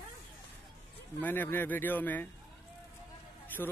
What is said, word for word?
मैंने अपने वीडियो में